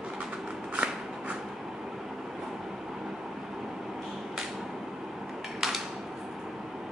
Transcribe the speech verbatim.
(no speech)